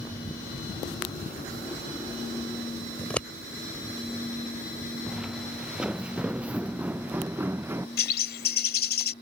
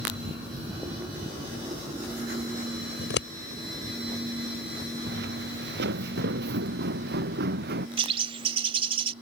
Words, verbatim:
(no speech)